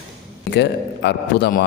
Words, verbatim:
மிக அற்புதமான